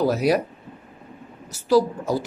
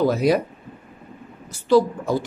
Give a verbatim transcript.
وهي ستوب أو